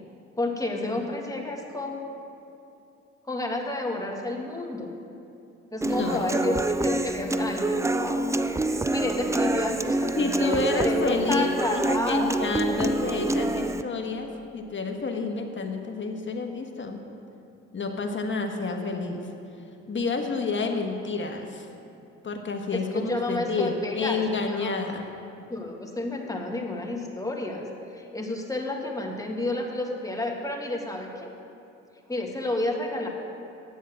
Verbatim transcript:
porque ese hombre llega es con, con ganas de devorarse el mundo. Entonces, ¿cómo me va a No. decir que tiene que ser alguien? Mire, definitivamente, Si tú eres feliz inventándote esas historias, si tú eres feliz inventándote esas historias, listo. No pasa nada, sea feliz. Viva su vida de mentiras, porque así es, es que como yo no me estoy engañada. Yo no me estoy inventando ninguna historias. Es usted la que me ha entendido la filosofía de la vida. Pero mire, ¿sabe qué? Mire, se lo voy a regalar.